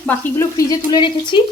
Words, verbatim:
বাকিগুলো ফ্রিজে তুলে রেখেছি।